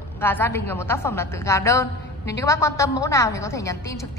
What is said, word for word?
Gà gia đình là một tác phẩm là tự gà đơn. Nếu như các bác quan tâm mẫu nào thì có thể nhắn tin trực tiếp